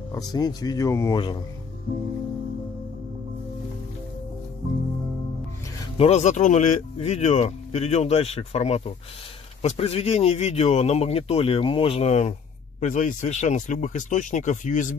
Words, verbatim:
Оценить видео можно. Но раз затронули видео, перейдем дальше к формату. Воспроизведение видео на магнитоле можно производить совершенно с любых источников, ю эс би.